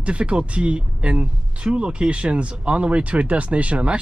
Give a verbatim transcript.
difficulty in two locations on the way to a destination. I'm actually